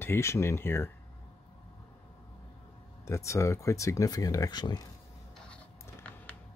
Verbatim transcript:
vegetation in here. That's uh, quite significant, actually.